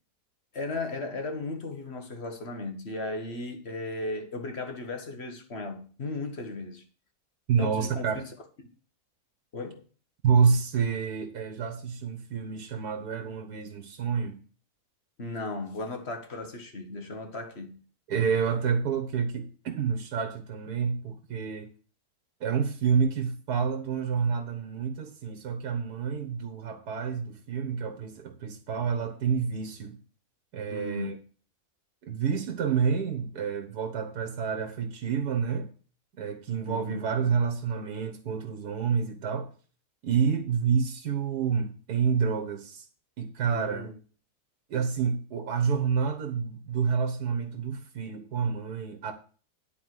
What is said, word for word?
Era, era, era muito horrível o nosso relacionamento. E aí é, eu brigava diversas vezes com ela. Muitas vezes. Eu tive Nossa, cara, conflitos. Oi? você eh, já assistiu um filme chamado Era Uma Vez um Sonho? Não, vou anotar aqui para assistir. Deixa eu anotar aqui. Eh, eu até coloquei aqui no chat também, porque é um filme que fala de uma jornada muito assim, só que a mãe do rapaz do filme, que é o princi- o principal, ela tem vício. Uhum, Vício também é, voltado para essa área afetiva, né? É, que envolve uhum, vários relacionamentos com outros homens e tal. E vício em drogas. E, cara, uhum, e assim, o- a jornada do relacionamento do filho com a mãe,